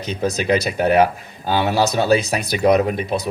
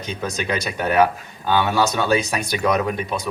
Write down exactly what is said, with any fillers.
keepers, so go check that out. Um, and last but not least, thanks to God, it wouldn't be possible